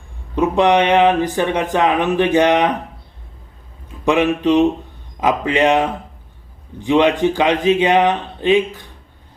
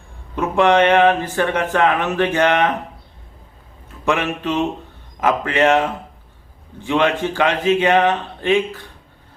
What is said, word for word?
कृपया निसर्गाचा आनंद घ्या, परंतु आपल्या जीवाची काळजी घ्या. एक